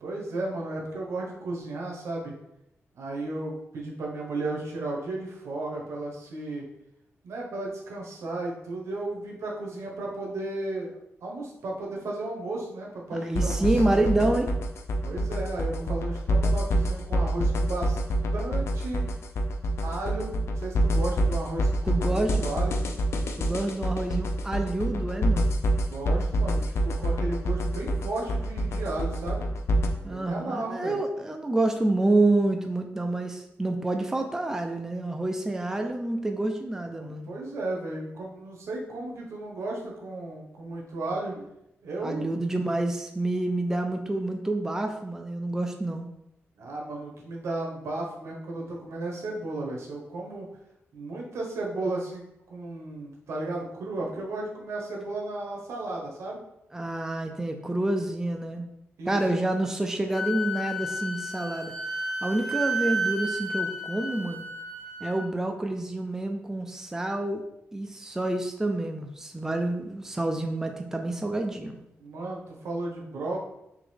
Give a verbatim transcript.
Pois é, mano, é porque eu gosto de cozinhar, sabe? Aí eu pedi pra minha mulher hoje tirar o dia de folga pra ela se, né, para ela descansar e tudo. Eu vim pra cozinha pra poder almoçar, para poder fazer o almoço, né? Pra poder Aí sim, maridão, hein? Pois é, aí eu vou fazer um estrogonofe com arroz com bastante alho. Não sei se tu gosta do arroz com tu gosta? alho. Tu gosta de um arrozinho alhudo, é, mano? Gosto, mano. Tipo, com aquele gosto bem forte de, de alho, sabe? Ah, não, eu, eu não gosto muito, muito não, mas não pode faltar alho, né? Um arroz sem alho não tem gosto de nada, mano. Pois é, velho. Não sei como que tu não gosta com, com muito alho. Eu... Alhudo demais me, me dá muito, muito bafo, mano. Eu não gosto, não. Ah, mano, o que me dá bafo mesmo quando eu tô comendo é cebola, velho. Se eu como muita cebola assim, com, tá ligado, crua, porque eu gosto de comer a cebola na, na salada, sabe? Ah, tem cruazinha, né? Cara, eu já não sou chegado em nada assim de salada. A única verdura assim que eu como, mano, é o brócolizinho mesmo com sal e só isso também, mano. Vale o salzinho, mas tem que estar bem salgadinho. Mano, tu falou de bró...